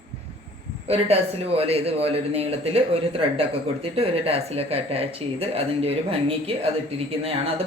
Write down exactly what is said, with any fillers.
ഒരു ടസിൽ പോലെ ഇതുപോലെ ഒരു നീളത്തിൽ ഒരു ത്രെഡൊക്കെ കൊടുത്തിട്ട് ഒരു ടസിലൊക്കെ അറ്റാച്ച് ചെയ്ത് അതിൻ്റെ ഒരു ഭംഗിക്ക് അത് ഇട്ടിരിക്കുന്നതാണ്. അത്